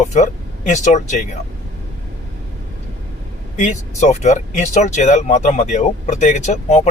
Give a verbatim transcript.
Software install ചെയ്യുക. ഈ software install ചെയ്താൽ മാത്രം മതിയാവും. പ്രത്യേകിച്ച് ഓപ്പൺ